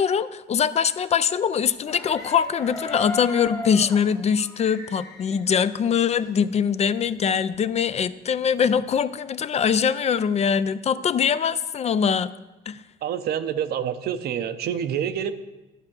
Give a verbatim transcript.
Uzaklaşmaya başlıyorum ama üstümdeki o korkuyu bir türlü atamıyorum. Peşime mi düştü, patlayacak mı, dibimde mi, geldi mi, etti mi? Ben o korkuyu bir türlü aşamıyorum yani. Tatlı diyemezsin ona. Ama sen de biraz abartıyorsun ya. Çünkü geri gelip